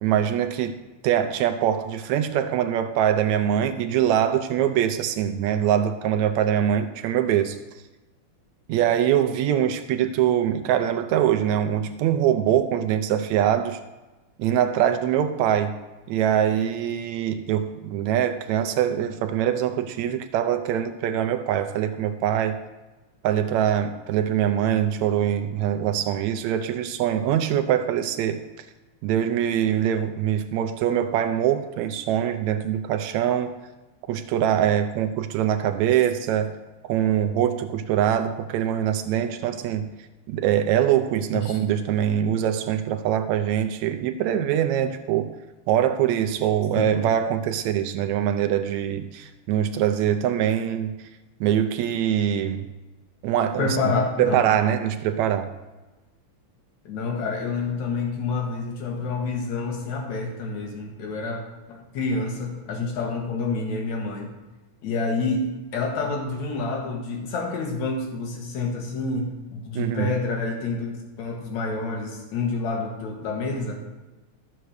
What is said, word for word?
Imagina que te- tinha a porta de frente para a cama do meu pai e da minha mãe e de lado tinha o meu berço, assim, né? Do lado da cama do meu pai e da minha mãe tinha o meu berço. E aí eu vi um espírito, cara, eu lembro até hoje, né? Um tipo um robô com os dentes afiados indo atrás do meu pai. E aí eu, né, criança, foi a primeira visão que eu tive que tava querendo pegar meu pai. Eu falei com meu pai, falei para falei para minha mãe, a gente chorou em relação a isso. Eu já tive sonho antes do meu pai falecer. Deus me levou, me mostrou meu pai morto em sonhos dentro do caixão, costura, é, com costura na cabeça, com o rosto costurado, porque ele morreu no acidente. Então, assim, é, é louco isso, né? Como Deus também usa sonhos para falar com a gente e prever, né? Tipo, ora por isso, ou é, vai acontecer isso, né? De uma maneira de nos trazer também meio que uma, um, Preparado, né? preparar, né? Nos preparar. Não, cara, eu lembro também que uma vez eu tive uma visão assim aberta mesmo. Eu era criança, a gente estava no condomínio, eu e minha mãe. E aí ela estava de um lado de, sabe aqueles bancos que você senta assim, de Uhum. pedra, aí tem dois bancos maiores, um de lado do outro da mesa?